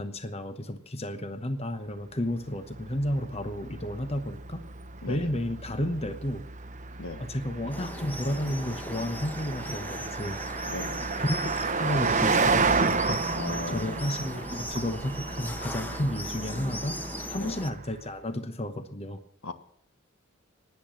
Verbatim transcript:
단체나 어디서 기자회견을 한다 이러면 그곳으로 어쨌든 현장으로 바로 이동을 하다 보니까 매일매일 다른데도 네. 아, 제가 워낙 좀 돌아다니는 걸 좋아하는 성격이라 그런 건지 그렇게 저는 사실 이 직업을 선택한 가장 큰 이유 중에 하나가 사무실에 앉아있지 않아도 돼서거든요. 아,